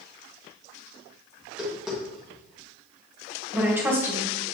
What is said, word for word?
But I trusted you.